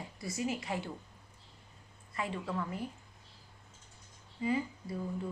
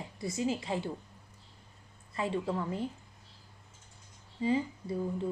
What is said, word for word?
ดูสินี่ใครดุใครดุกับหมอมี่ดูดู